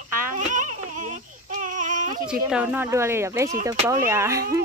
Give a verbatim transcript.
à chị tao nó đua lên ở đây chị tao bao lẹ